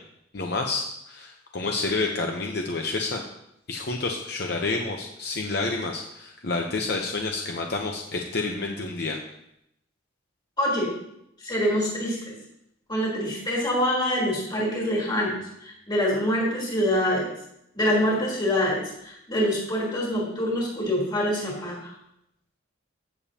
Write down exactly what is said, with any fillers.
no más, como es el leve carmín de tu belleza, y juntos lloraremos, sin lágrimas, la alteza de sueños que matamos estérilmente un día. Oye, seremos tristes, con la tristeza vaga de los parques lejanos, de las muertes ciudades, de las muertas ciudades, de los puertos nocturnos cuyo faro se apaga.